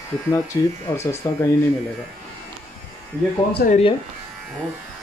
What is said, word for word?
इतना चीप और सस्ता कहीं नहीं मिलेगा। ये कौन सा एरिया है?